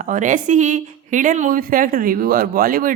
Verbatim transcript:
और ऐसी ही hidden movie fact review और बॉलीवुड